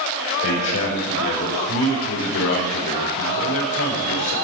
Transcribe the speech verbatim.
They tend to be able to move to the direction of their